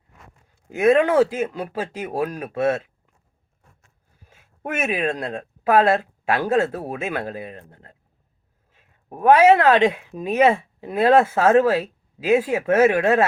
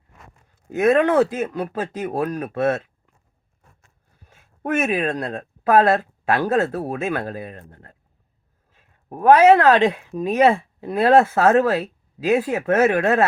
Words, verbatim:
இருநூற்றி முப்பத்தி ஒன்று பேர் உயிரிழந்தனர். பலர் தங்களது உடைமைகளை இழந்தனர். வயநாடு நில நில சறுவை தேசிய பேரிடர்